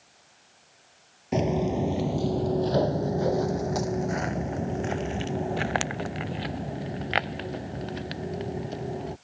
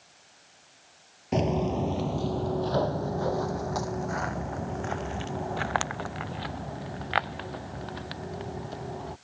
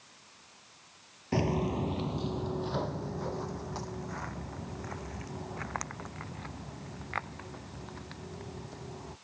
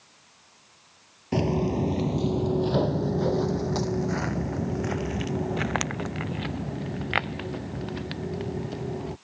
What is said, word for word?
(no speech)